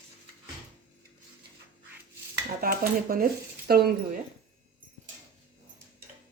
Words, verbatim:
आता आपण हे पनीर तळून घेऊया.